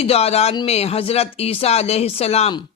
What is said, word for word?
दौरान में हज़रत ईसा अलैहिस्सलाम